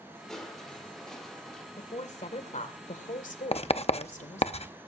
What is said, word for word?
Before seven o'clock, the whole school was closed doors.